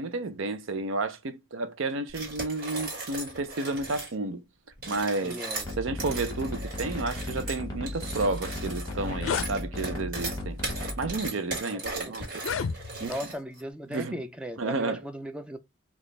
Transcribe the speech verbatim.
muita evidência aí. Eu acho que é porque a gente não, não, não pesquisa muito a fundo. Mas se a gente for ver tudo que tem, eu acho que já tem muitas provas que eles estão aí, sabe? Que eles existem. Imagina um dia eles vêm. Nossa, amigo, Deus me arrepiei, credo. Eu acho que vou dormir contigo.